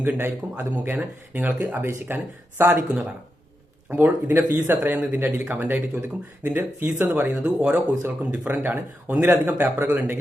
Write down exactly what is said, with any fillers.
ഉണ്ടായിരിക്കും. അത് മുഖേന നിങ്ങൾക്ക് അപേക്ഷിക്കാൻ സാധിക്കുന്നതാണ്. അപ്പോൾ ഇതിന്റെ ഫീസ് എത്രയാണെന്ന് ഇതിന്റെ അടിയിൽ കമന്റ് ആയിട്ട് ചോദിക്കും. ഇതിന്റെ ഫീസ് എന്ന് പറയുന്നത് ഓരോ കോഴ്സുകൾക്കും ഡിഫറന്റ് ആണ്. ഒന്നിലധികം പേപ്പറുകൾ ഉണ്ടെങ്കിൽ